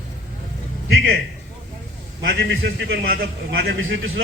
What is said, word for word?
ठीक आहे. माझी मिसेसनी पण माझा माझ्या मिसेसनी सुद्धा